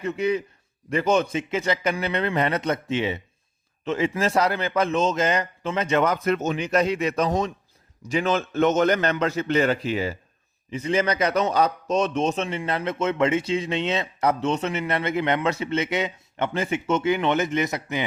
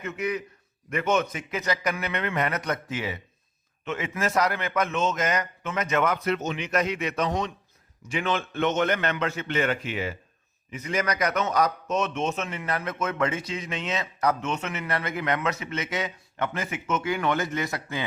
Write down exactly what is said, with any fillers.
क्योंकि देखो सिक्के चेक करने में भी मेहनत लगती है, तो इतने सारे मेरे पास लोग हैं तो मैं जवाब सिर्फ उन्हीं का ही देता हूं जिन लोगों ने मेंबरशिप ले रखी है। इसलिए मैं कहता हूं आपको दो सौ निन्यानवे कोई बड़ी चीज़ नहीं है, आप दो सौ निन्यानवे की मेंबरशिप लेके अपने सिक्कों की नॉलेज ले सकते हैं।